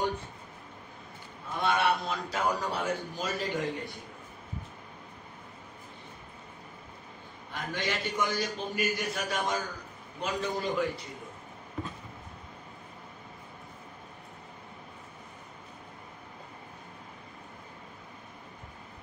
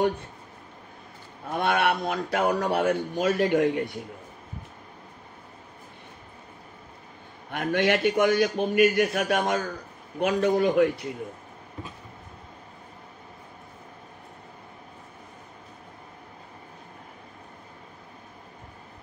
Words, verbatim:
আমার মনটা অন্যভাবে মোল্ডেড হয়ে গেছিল। আর নৈহাটি কলেজে কমিউনিস্টদের সাথে আমার গন্ডগোল হয়েছিল।